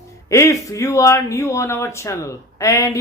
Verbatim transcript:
If you are new on our channel and